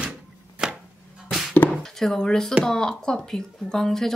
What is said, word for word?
제가 원래 쓰던 아쿠아픽 구강 세정